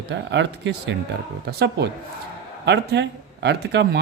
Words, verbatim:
होता है, अर्थ के सेंटर पे होता है। सपोज अर्थ है, अर्थ का